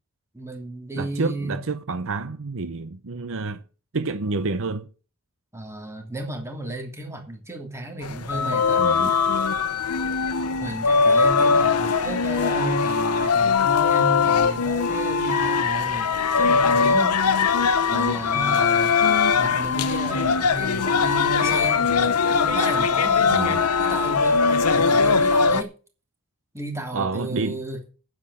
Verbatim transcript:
Mình đặt trước đi. Đặt trước khoảng tháng thì cũng, ờ, tiết kiệm nhiều tiền hơn. Ờ, nếu mà nếu mà lên kế hoạch được trước một tháng thì cũng hơi mệt đó. Mình chắc phải lên kế hoạch được trước ờ, tầm ờ, tầm hai tháng nữa đi Việt Nam này. Bạn đúng không? Rồi ờ, mình đi ờ, mình đi xe mình đi đi xe máy hay là đi tàu hơn? Đi tàu hơn, đi tàu ấy. Đi tàu Ờ, đi từ